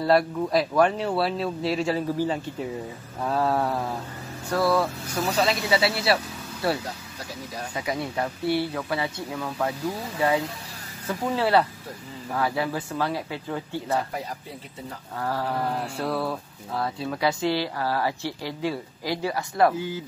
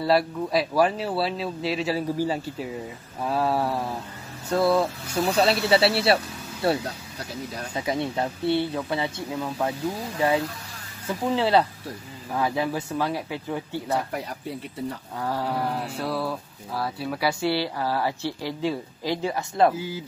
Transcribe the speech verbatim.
lagu eh warna-warna bendera jalan gemilang kita. Ah. So semua soalan kita dah tanya jap. Betul tak? Setakat ni dah. Setakat ni tapi jawapan Acik memang padu dan sempurnalah. Betul. Hmm, ah, dan bersemangat patriotik lah. Capai apa yang kita nak. Ah, hmm. So ah, terima kasih ah, Acik Eda. Eda Aslam.